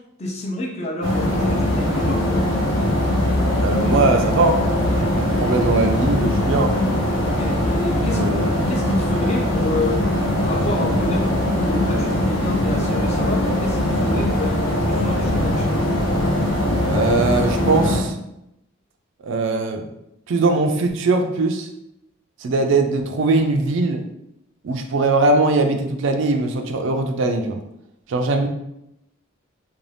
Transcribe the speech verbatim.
t'estimerais qu'à l'heure euh, moi, ça va. Problème dans la vie, je joue bien. Qu'est-ce qu'est-ce qu'il faudrait pour euh, avoir un problème de jeu et assez récemment? Qu'est-ce qu'il faudrait pour faire des choses euh, Je pense euh, plus dans mon futur, plus c'est de, de, de trouver une ville où je pourrais vraiment y habiter toute l'année et me sentir heureux toute l'année. Genre, j'aime.